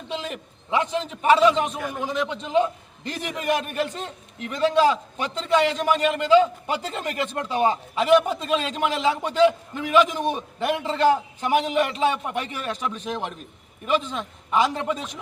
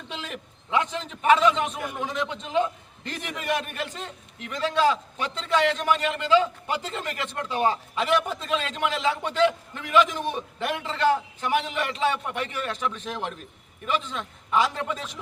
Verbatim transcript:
రాష్ట్రం నుంచి పారదాల్సిన అవసరం ఉన్న నేపథ్యంలో డీజీపీ గారిని కలిసి ఈ విధంగా పత్రికా యాజమాన్యాల మీద పత్రికలు మీకు కేసు పెడతావా? అదే పత్రికల యాజమాన్యాలు లేకపోతే నువ్వు ఈరోజు నువ్వు డైరెక్టర్గా సమాజంలో ఎట్లా పైకి ఎస్టాబ్లిష్ అయ్యేవాడివి? ఈరోజు ఆంధ్రప్రదేశ్లో